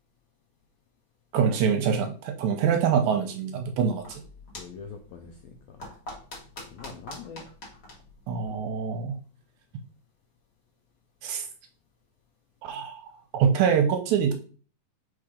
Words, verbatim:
그럼 지금 잠시만 방금 페널티 하나 더 하면 집니다. 몇 번 남았지? 열여섯 번 했으니까 얼마 안 남았네. 어... 겉에 껍질이